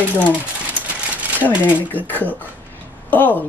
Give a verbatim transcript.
What are you doing? Tell me they ain't a good cook. Oh.